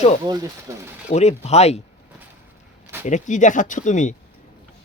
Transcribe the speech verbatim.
Gold stone. ওরে ভাই, এটা কি দেখাচ্ছ তুমি?